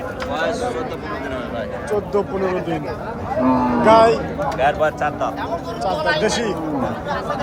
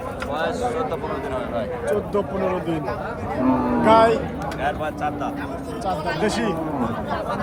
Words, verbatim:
চোদ্দ পনেরো দিন। গাই চার দাঁত দেশি